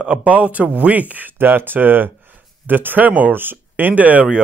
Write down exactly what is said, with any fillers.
about a week that uh, the tremors in the area